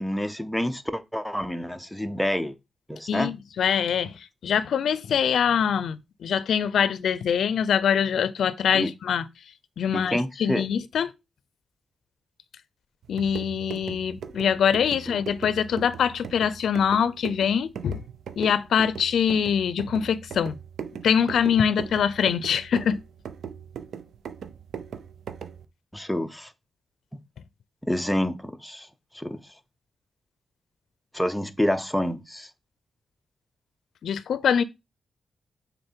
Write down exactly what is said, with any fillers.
nesse brainstorming, nessas ideias, né? Isso, é, é. Já comecei a... Já tenho vários desenhos, agora eu estou atrás e, de uma, de uma estilista. Ser... E, e agora é isso, aí depois é toda a parte operacional que vem e a parte de confecção. Tem um caminho ainda pela frente. Os seus exemplos, seus, suas inspirações. Desculpa, não...